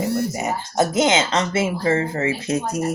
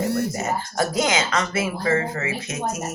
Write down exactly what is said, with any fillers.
with that. Again, I'm being very, very picky.